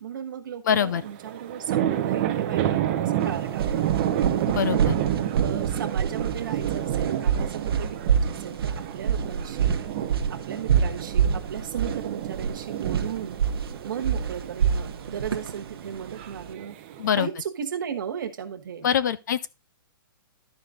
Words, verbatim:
म्हणून मग लोकं बरोबर. आमच्याबरोबर संबंधही ठेवायला थोडंसं टाळतात. बरोबर. अ, समाजामध्ये राहायचं असेल, नातेसंबंध टिकवायचे असेल, तर आपल्या लोकांशी, आपल्या मित्रांशी, आपल्या सहकर्मचाऱ्यांशी बोलून मन मोकळं करणं, गरज असेल तिथे मदत मागणं, काहीच बरोबर. चुकीचं नाही ना हो याच्यामध्ये. बरोबर. काहीच